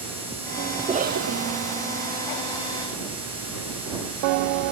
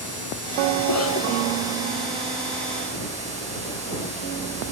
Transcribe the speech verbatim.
(no speech)